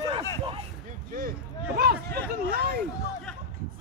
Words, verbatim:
Come on, get to the lane!